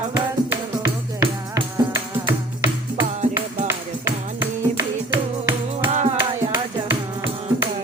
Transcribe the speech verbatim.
वक्त हो गया, बार बार पानी भी तो आया जहाँ पर।